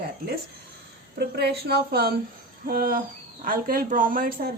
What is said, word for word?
catalyst. Preparation of um, uh, alkyl bromides are